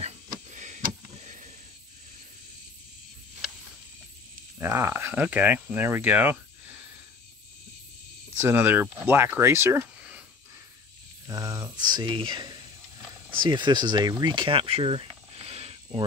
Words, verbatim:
Ah, okay, there we go. It's another black racer. Uh, let's see. Let's see if this is a recapture.